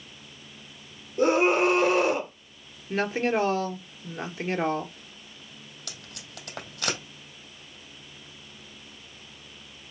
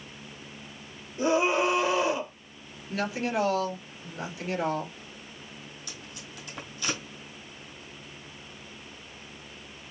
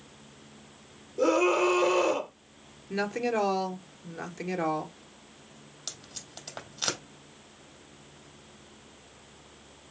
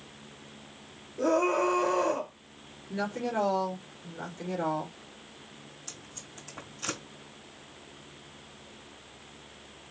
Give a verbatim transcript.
Ugh! Nothing at all. Nothing at all.